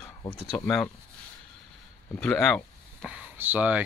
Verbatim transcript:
of the top mount and pull it out. So